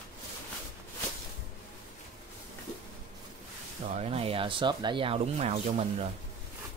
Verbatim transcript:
Rồi cái này shop đã giao đúng màu cho mình rồi.